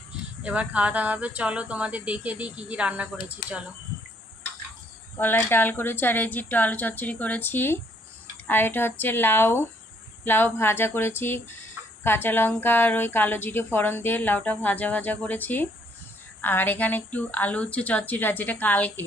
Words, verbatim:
এবার খাওয়া দাওয়া হবে। চলো তোমাদের দেখিয়ে দিই কী কী রান্না করেছি। চলো, কলাই ডাল করেছি, আর এই যে একটু আলু চচ্চড়ি করেছি, আর এটা হচ্ছে লাউ লাউ ভাজা করেছি, কাঁচা লঙ্কা আর ওই কালো জিরে ফোড়ন দিয়ে লাউটা ভাজা ভাজা করেছি। আর এখানে একটু আলু উচ্ছে চচ্চড়ি আছে, এটা কালকে